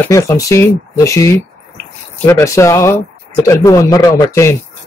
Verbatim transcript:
مية وخمسين لشي ربع ساعة، بتقلبوهم مرة أو مرتين